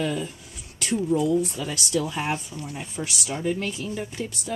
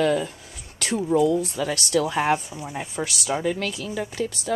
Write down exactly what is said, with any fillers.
uh, two rolls that I still have from when I first started making duct tape stuff.